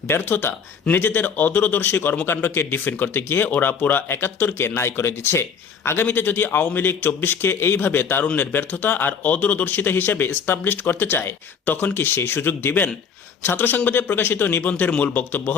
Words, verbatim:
ব্যর্থতা, নিজেদের অদূরদর্শী কর্মকাণ্ডকে ডিফেন্ড করতে গিয়ে ওরা পুরা একাত্তরকে নাই করে দিচ্ছে। আগামীতে যদি আওয়ামী লীগ চব্বিশকে এইভাবে তারুণ্যের ব্যর্থতা আর অদূরদর্শিতা হিসেবে এস্টাবলিশ করতে চায়, তখন কি সেই সুযোগ দিবেন? ছাত্র সংবাদে প্রকাশিত নিবন্ধের মূল বক্তব্য